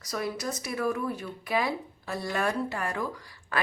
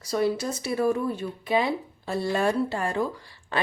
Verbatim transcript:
So interest ಇರೋರು you can learn taro.